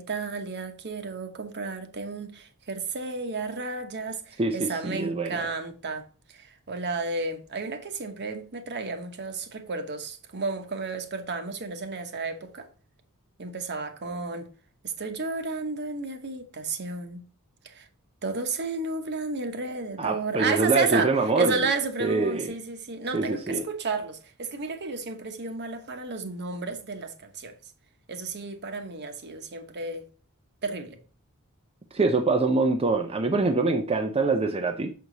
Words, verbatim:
Italia, quiero comprarte un jersey a rayas. Sí, sí, Esa me sí, es buena. encanta. O la de, hay una que siempre me traía muchos recuerdos, como, como me despertaba emociones en esa época. Y empezaba con, estoy llorando en mi habitación. Todo se nubla a mi Ah, alrededor. pues Ah, esa esa es es la de Siempre esa. Esa es la de Mamón. Supremo. Sí, Sí, sí, sí. No, sí, sí, tengo que sí. escucharlos. Es que mira que yo siempre he sido mala para los nombres de las canciones. Eso sí, para mí ha sido siempre terrible. Sí, eso pasa un montón. A mí, por ejemplo, me encantan las de Cerati.